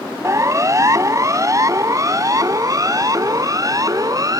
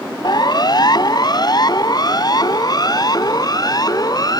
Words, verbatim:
(no speech)